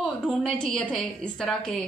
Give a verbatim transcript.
ढूंढने चाहिए थे इस तरह के